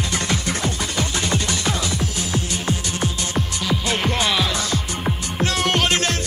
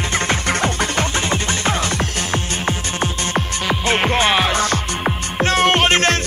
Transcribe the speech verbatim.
Oh gosh. Now on the dance